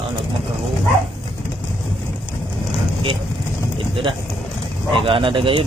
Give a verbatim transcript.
Anak magkahu. Okay, ito na. Teka na dagay.